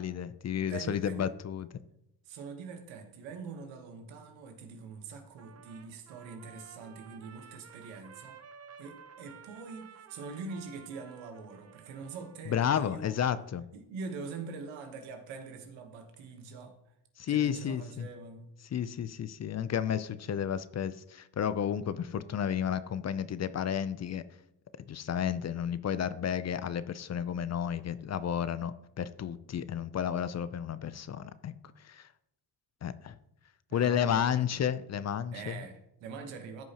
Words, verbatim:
solite, ti- le solite Veng- battute. Sono divertenti, vengono da lontano e ti dicono un sacco di, di storie interessanti, quindi molta esperienza. E, e poi sono gli unici che ti danno lavoro, perché non so te, ma Bravo, io, esatto. io devo sempre là andarli a prendere sulla battigia, che non Sì, ce la sì, sì. facevano. Sì, sì, sì, sì, anche a me succedeva spesso, però comunque per fortuna venivano accompagnati dai parenti che eh, giustamente non li puoi dar beghe alle persone come noi che lavorano per tutti e non puoi lavorare solo per una persona, ecco. Eh. Pure le Però, mance, le mance. eh, le mance arriva